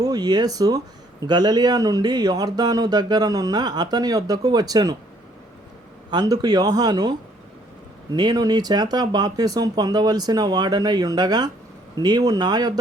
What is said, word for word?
యేసు గలిలయ నుండి యోర్దాను దగ్గరనున్న అతని యొద్దకు వచ్చెను. అందుకు యోహాను, నేను నీ చేత బాప్తిసం పొందవలసిన వాడనై ఉండగా నీవు నా యొద్ద